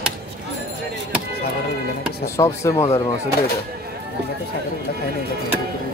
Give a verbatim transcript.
সবচেয়ে মজার মাছ এটা।